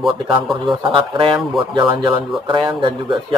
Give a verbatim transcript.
buat di kantor juga sangat keren, buat jalan-jalan juga keren, dan juga siap